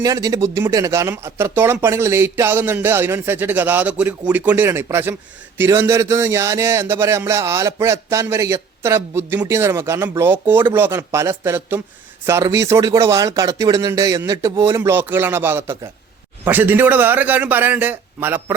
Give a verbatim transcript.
തന്നെയാണ് ഇതിന്റെ ബുദ്ധിമുട്ടാണ്. കാരണം അത്രത്തോളം പണികൾ ലേറ്റ് ആകുന്നുണ്ട്. അതിനനുസരിച്ചിട്ട് ഗതാഗതക്കുരുക്ക് കൂടിക്കൊണ്ടിരിക്കുകയാണ്. ഇപ്രാവശ്യം തിരുവനന്തപുരത്ത് നിന്ന് ഞാൻ എന്താ പറയുക നമ്മളെ ആലപ്പുഴ എത്താൻ വരെ എത്ര ബുദ്ധിമുട്ടിയെന്ന് പറയുമ്പോൾ, കാരണം ബ്ലോക്കോട് ബ്ലോക്കാണ്. പല സ്ഥലത്തും സർവീസ് റോഡിൽ കൂടെ വാഹനം കടത്തി വിടുന്നുണ്ട്, എന്നിട്ട് പോലും ബ്ലോക്കുകളാണ് ആ ഭാഗത്തൊക്കെ. പക്ഷെ ഇതിൻ്റെ കൂടെ വേറൊരു കാര്യം പറയാനുണ്ട്. മലപ്പുറം